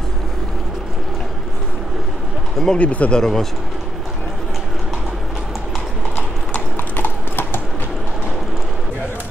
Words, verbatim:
No mogliby to darować.